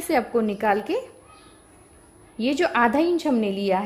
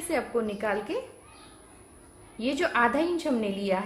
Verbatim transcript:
से आपको निकाल के ये जो आधा इंच हमने लिया